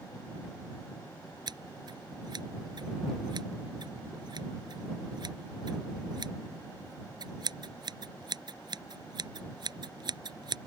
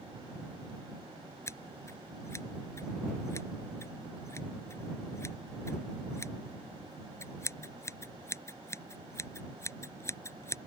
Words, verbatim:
(no speech)